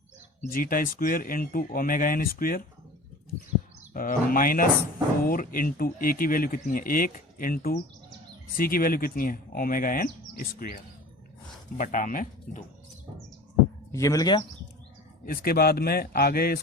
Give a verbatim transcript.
Zeta square into omega N square minus four into ए की value कितनी है एक इंटू सी की वैल्यू कितनी है ओमेगा एन स्क्वेयर बटा में दो। ये मिल गया। इसके बाद में आगे